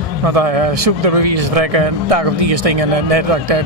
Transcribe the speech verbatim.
Want hij uh, zoekt er bewijzen te trekken en dag op die dingen en net dat ik